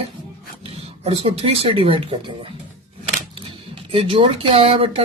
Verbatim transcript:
और इसको थ्री से डिवाइड कर दूंगा। ये जोड़ क्या आया बेटा